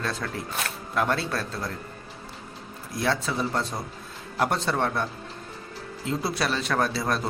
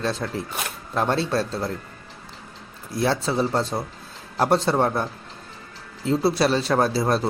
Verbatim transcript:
करण्यासाठी प्रामाणिक प्रयत्न करेन। याच संकल्पासह आपण सर्वांना यूट्यूब चॅनलच्या माध्यमातून